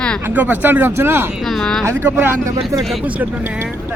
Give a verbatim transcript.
அங்க பஸ் ஸ்டாண்டுக்கு அனுப்பிச்சோன்னா அதுக்கப்புறம் அந்த இடத்துல கக்கூஸ் கட்டணும்.